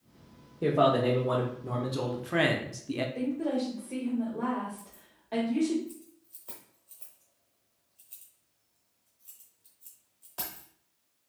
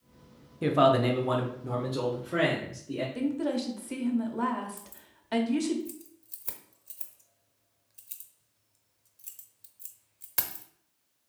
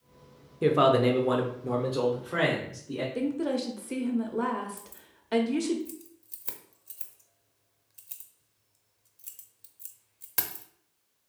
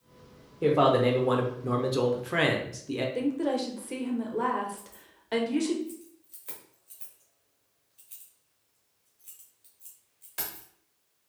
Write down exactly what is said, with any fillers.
Here, follow the name of one of Norman's old friends. The I think that I should see him at last, and you should...